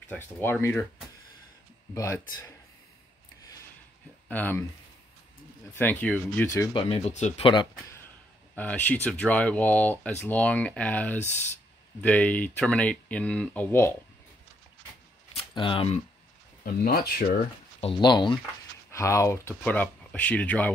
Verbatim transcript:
protects the water meter. But um, thank you, YouTube. I'm able to put up uh, sheets of drywall as long as they terminate in a wall. Um, I'm not sure alone how to put up a sheet of drywall